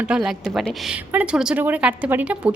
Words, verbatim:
ঘন্টাও লাগতে পারে, মানে ছোটো ছোটো করে কাটতে পারি না,